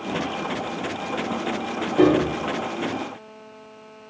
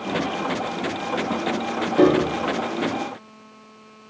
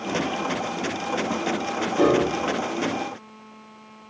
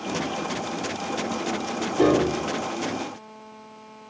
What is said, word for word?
(no speech)